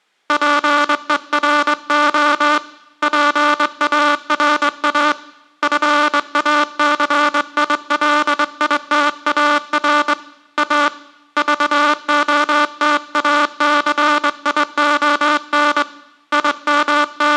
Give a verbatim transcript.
(no speech)